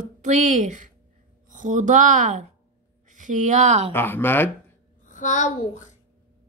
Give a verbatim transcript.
بطيخ، خضار، خيار. أحمد. خوخ.